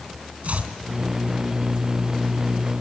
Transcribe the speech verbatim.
(no speech)